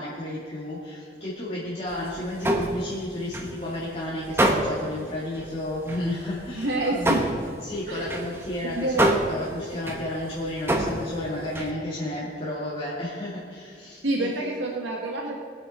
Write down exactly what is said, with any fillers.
ancora di più, che tu vedi già sui mezzi pubblici, i turisti tipo americani che stanno già con l'infradito, Eh sì, con la canottiera che si sì. porta la custione che arancioni, nonostante sole magari neanche ce n'è, però vabbè. Sì, pensa che sono tornata a Roma